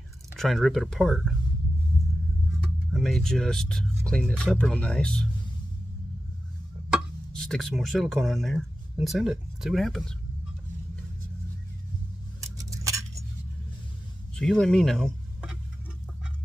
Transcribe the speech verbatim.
trying to rip it apart. I may just clean this up real nice, stick some more silicone on there, and send it. See what happens. So you let me know